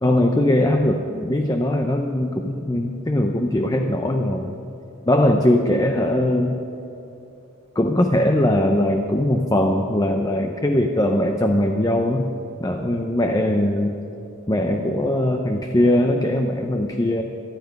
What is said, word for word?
Con này cứ gây áp lực biết cho nó là nó cũng cái người cũng chịu hết nổi rồi. Đó là chưa kể hả, cũng có thể là là cũng một phần là là cái việc là mẹ chồng nàng dâu á. Là mẹ mẹ của thằng kia nó kể mẹ thằng kia